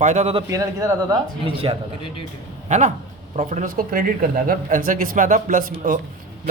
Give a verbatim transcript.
फायदा तो P N L किधर आता था, नीचे आता था, है ना, प्रॉफिट एंड लॉस को क्रेडिट करता है। अगर आंसर किस में आता, प्लस